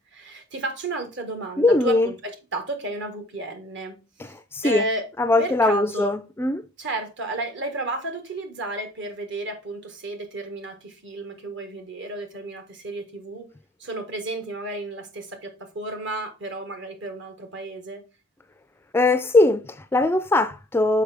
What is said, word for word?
Ti faccio un'altra domanda: tu Dimmi. appunto hai citato che hai una VPN. Sì, Ehm, a volte per la caso uso. Mh. certo, a l'hai l'hai provata ad utilizzare per vedere appunto se determinati film che vuoi vedere o determinate serie TV sono presenti magari nella stessa piattaforma, però magari per un altro paese? Ehm, sì, l'avevo fatto